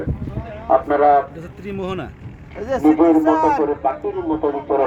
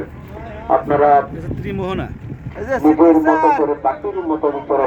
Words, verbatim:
আপনারা নিজের মতো করে বাকির মতো